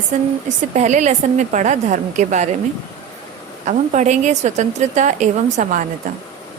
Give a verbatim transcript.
Lesson इससे पहले lesson में पढ़ा धर्म के बारे में। अब हम पढ़ेंगे स्वतंत्रता एवं समानता।